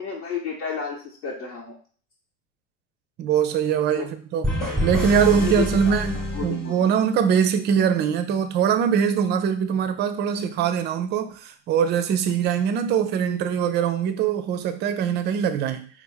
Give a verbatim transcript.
मैं भाई data analysis कर रहा हूँ। बहुत सही है भाई फिर तो। लेकिन यार उनकी असल में वो ना उनका बेसिक क्लियर नहीं है, तो थोड़ा मैं भेज दूंगा फिर भी तुम्हारे पास, थोड़ा सिखा देना उनको। और जैसे सीख जाएंगे ना तो फिर इंटरव्यू वगैरह होंगी तो हो सकता है कहीं ना कहीं लग जाए।